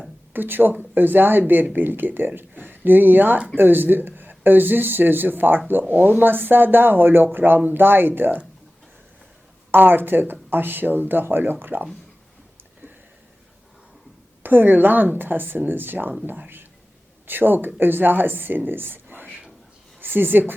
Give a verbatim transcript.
Bu çok özel bir bilgidir. Dünya özlü, özü sözü farklı olmasa da hologramdaydı. Artık aşıldı hologram. Pırlantasınız canlar. Çok özelsiniz. Sizi